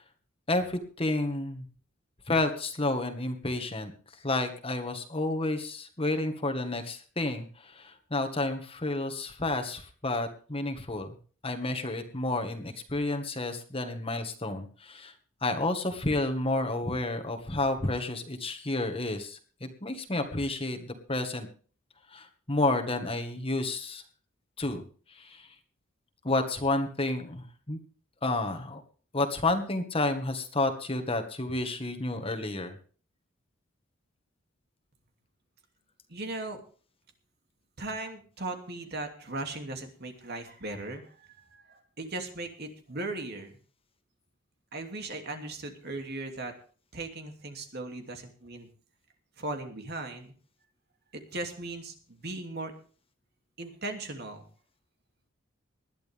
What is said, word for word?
Everything felt slow and impatient, like I was always waiting for the next thing. Now time feels fast but meaningful. I measure it more in experiences than in milestone. I also feel more aware of how precious each year is. It makes me appreciate the present more than I used to. What's one thing uh what's one thing time has taught you that you wish you knew earlier? You know, time taught me that rushing doesn't make life better. It just makes it blurrier. I wish I understood earlier that taking things slowly doesn't mean falling behind. It just means being more intentional.